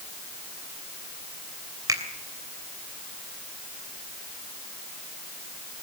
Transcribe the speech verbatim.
(no speech)